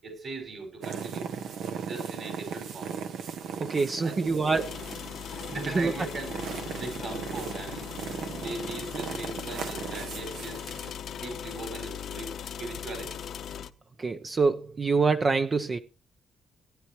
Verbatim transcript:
It says you to continue, just in a different form. Okay, so And you are and you I, I are can bring some quote and they these this influences and it is deeply woven in spirituality. okay, so you are trying to say